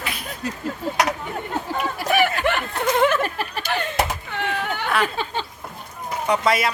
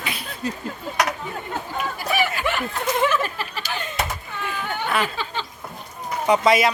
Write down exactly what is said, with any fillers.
อ่ะต่อไปยำ